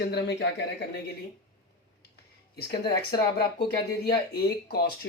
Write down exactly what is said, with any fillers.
अंदर हमें क्या कह रहा है करने के लिए, इसके अंदर एक्स बराबर आपको क्या दे दिया, एक कॉस